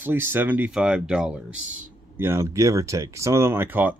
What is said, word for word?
roughly seventy-five dollars, you know, give or take. Some of them I caught